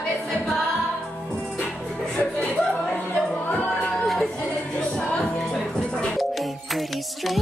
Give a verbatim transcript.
Je sais pas, je vais te voir, j'ai des chats.